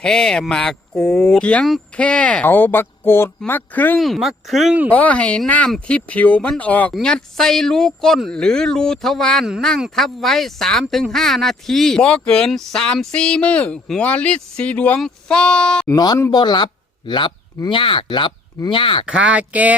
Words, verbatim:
แค่หมากกูดเพียงแค่เอาบักกูดมาครึ่งมาครึ่งพอให้น้ำที่ผิวมันออกยัดใส่รูก้นหรือรูทวารนั่งทับไว้ สามถึงห้า นาทีบ่เกิน สามถึงสี่ มื้อหัวลิดสีดวงฟอนอนบ่หลับหลับยากหลับยากคาแก